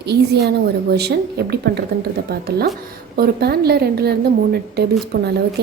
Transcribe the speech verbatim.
ஈஸியான ஒரு வெர்ஷன் எப்படி பண்ணுறதுன்றதை பார்த்துடலாம். ஒரு பேனில் ரெண்டுலேருந்து மூணு டேபிள் ஸ்பூன் அளவுக்கு